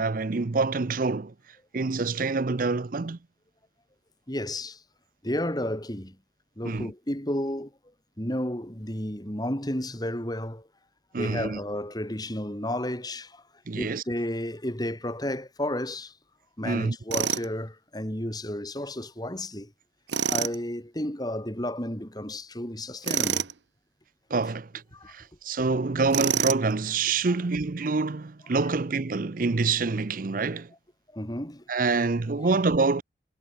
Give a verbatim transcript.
have an important role in sustainable development? Yes, they are the key. Local Hmm. people know the mountains very well. They have Hmm. a traditional knowledge. If Yes. they if they protect forests, Hmm. manage water, and use the resources wisely, I think uh, development becomes truly sustainable. Perfect. So, government programs should include local people in decision making, right? Mhm. And what about